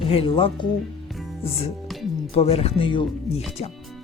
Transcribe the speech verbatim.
гель-лаку з поверхнею нігтя.